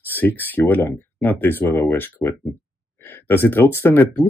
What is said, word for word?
Sechs Jahre lang. Na, das war ein Arschgarten. Dass ich trotzdem nicht durch